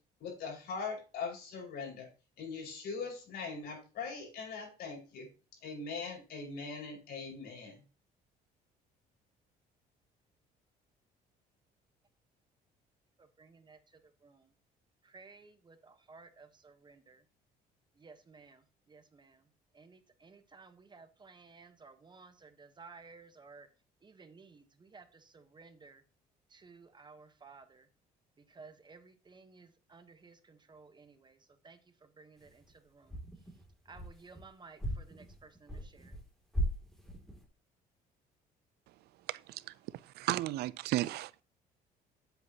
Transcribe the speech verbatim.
with a heart of surrender. In Yeshua's name, I pray and I thank you. Amen, amen, and amen. For bringing that to the room. Pray with a heart of surrender. Yes, ma'am. Yes, ma'am. Any anytime we have plans or wants or desires or even needs, we have to surrender to our Father, because everything is under his control anyway. So thank you for bringing that into the room. I will yield my mic for the next person to share. I would like to